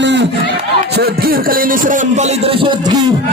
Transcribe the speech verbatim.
Syedhir kali ini serangan balik dari Syedhir.